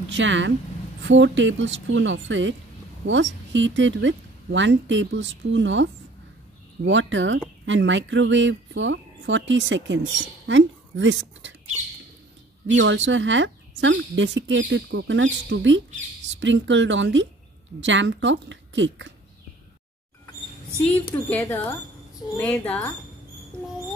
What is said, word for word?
jam, four tablespoons of it was heated with one tablespoon of water and microwaved for forty seconds and whisked. We also have some desiccated coconuts to be sprinkled on the jam topped cake. Sieve together maida